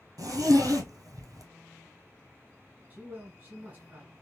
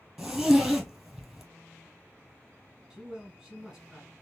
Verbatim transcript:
She will. She must cry.